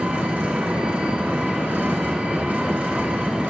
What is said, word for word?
(no speech)